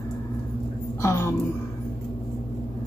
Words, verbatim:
Um,